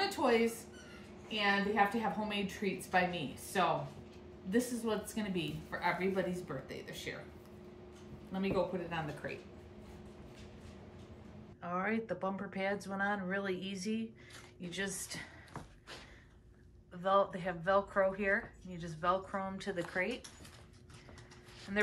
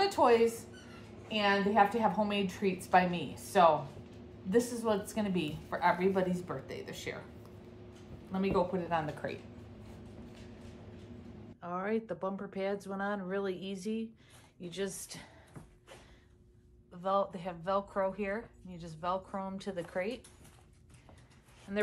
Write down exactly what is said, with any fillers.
toys, and they have to have homemade treats by me. So this is what it's gonna be for everybody's birthday this year. Let me go put it on the crate. All right, the bumper pads went on really easy. You just, vel they have Velcro here. You just Velcro them to the crate.